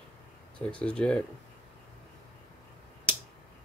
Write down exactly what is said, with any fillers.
Texas Jack.